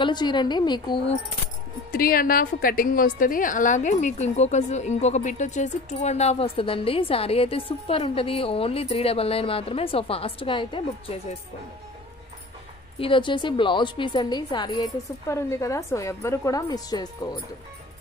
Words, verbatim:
చీర అండి మీకు త్రీ అండ్ హాఫ్ కటింగ్ వస్తుంది. అలాగే మీకు ఇంకొక ఇంకొక బిట్ వచ్చేసి టూ అండ్ హాఫ్ వస్తుందండి. శారీ అయితే సూపర్ ఉంటుంది. ఓన్లీ త్రీ డబల్ నైన్ మాత్రమే. సో ఫాస్ట్గా అయితే బుక్ చేసేసుకోండి. ఇది వచ్చేసి బ్లౌజ్ పీస్ అండి. శారీ అయితే సూపర్ ఉంది కదా, సో ఎవ్వరు కూడా మిస్ చేసుకోవద్దు.